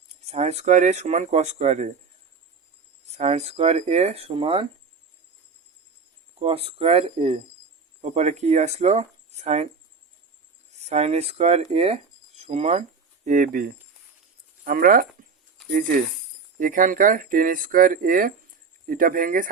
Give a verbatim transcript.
Sine square এ সমান cos square এ, sine square এ সমান cos square এ, ওপরে কি আসলো সাইন সাইন স্কোয়ার এ সমান এ বি। আমরা এই যে এখানকার টেন স্কোয়ার এ এটা ভেঙে